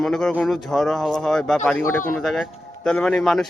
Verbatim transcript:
মনে করো কোনো ঝড় হাওয়া হয় বা পানি ওঠে কোনো জায়গায়, তাহলে মানে মানুষ